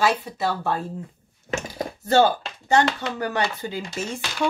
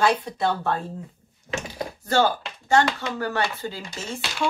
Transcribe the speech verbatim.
Reifedarm Wein. So, dann kommen wir mal zu dem Base Coat.